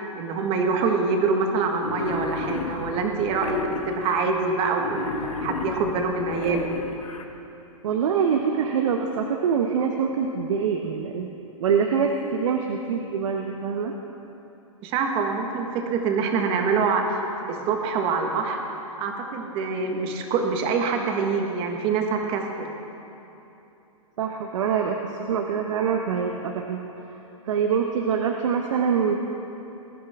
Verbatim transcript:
ان هم يروحوا يجروا مثلا على الميه ولا حاجه، ولا انت ايه رايك نسيبها عادي بقى وكل حد ياخد باله من عياله؟ والله هي فكرة حلوة، بس أعتقد إن في ناس ممكن تتضايق ولا إيه؟ ولا في ناس كتير مش هتيجي برضه، فاهمة؟ مش عارفه، ممكن فكره ان احنا هنعمله ع- الصبح وعلى البحر. اعتقد آه، مش كو- مش اي حد هيجي، يعني في ناس هتكسل. صح، وكمان هيبقى في السخنة كده فعلا، فهيبقى بعيد. طيب انتي جربتي مثلا